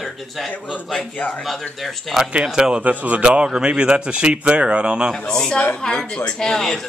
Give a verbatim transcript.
Or does that look like his mother there standing? I can't tell if this was a dog or maybe that's a sheep there. I don't know. It's so hard to tell.